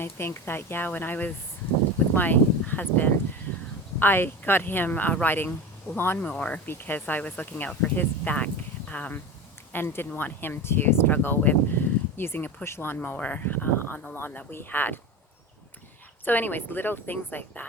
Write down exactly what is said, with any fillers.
I think that, yeah, when I was with my husband, I got him a riding lawnmower because I was looking out for his back um, and didn't want him to struggle with using a push lawnmower uh, on the lawn that we had. So anyways, little things like that.